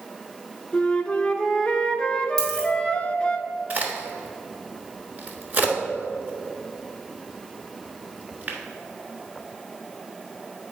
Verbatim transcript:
(no speech)